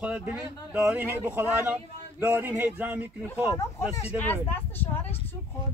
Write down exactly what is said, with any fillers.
خودت ببین داریم هی بخلانا داریم هی زن میکنیم خب دستی ده بود دست شوهرش چوب خورد